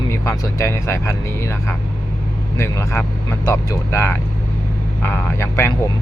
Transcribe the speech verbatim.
มีความสนใจในสายพันธุ์นี้นะครับหนึ่งแล้วครับมันตอบโจทย์ได้อ่าอย่างแปลงผม